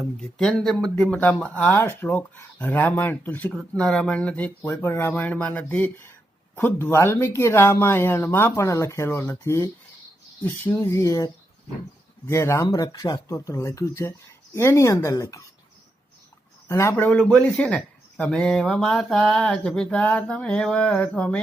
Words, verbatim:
જીતેન્દ્ર બુદ્ધિમતામાં આ શ્લોક રામાયણ તુલસીકૃતના રામાયણ નથી, કોઈ પણ રામાયણમાં નથી, ખુદ વાલ્મીકી રામાયણમાં પણ લખેલો નથી. એ શિવજીએ જે રામ રક્ષા સ્તોત્ર લખ્યું છે એની અંદર લખ્યું. અને આપણે ઓલું બોલી છે ને, તમે એવા માતા જ પિતા તમે એવ તમે